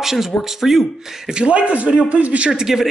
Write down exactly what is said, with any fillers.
options works for you. If you like this video, please be sure to give it a